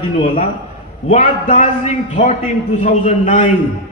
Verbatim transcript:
दिनु होला. What Darjeeling thought in two thousand nine